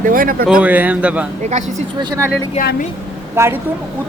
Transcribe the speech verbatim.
देवाय ना प्रथम. हो, अहमदाबाद. एक अशी सिच्युएशन आलेली की आम्ही गाडीतून